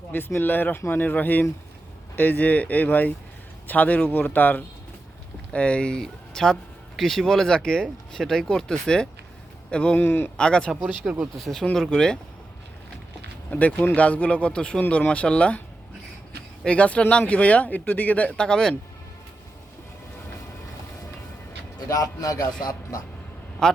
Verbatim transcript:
বিসমিল্লাহির রহমানির রহিম। এই যে এই ভাই ছাদের উপর তার এই ছাদ কৃষি বলে যাকে সেটাই করতেছে এবং আগাছা পরিষ্কার করতেছে সুন্দর করে। দেখুন গাছগুলো কত সুন্দর মাশাল্লাহ। এই গাছটার নাম কি ভাইয়া, একটু দিকে তাকাবেন? এটা আপনা গাছ, আপনা